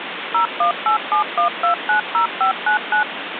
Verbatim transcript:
(no speech)